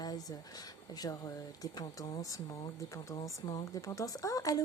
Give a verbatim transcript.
genre euh, dépendance, manque, dépendance, manque, dépendance. Oh, allô?